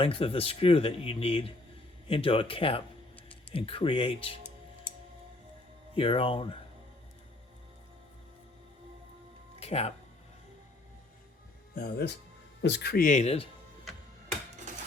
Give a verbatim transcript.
length of the screw that you need into a cap and create your own cap. Now this was created